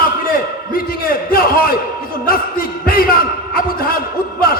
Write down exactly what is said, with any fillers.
meeting এ দেওয়া হয় কিছু নাস্তিক বেঈমান আবু জাহাল উতবা